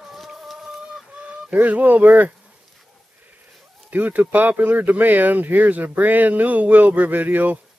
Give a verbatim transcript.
There's Wilbur. Due to popular demand, here's a brand new Wilbur video.